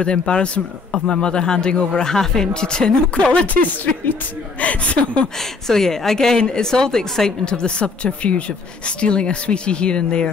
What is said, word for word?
The embarrassment of my mother handing over a half-empty tin of Quality Street. so, so yeah, again, it's all the excitement of the subterfuge of stealing a sweetie here and there.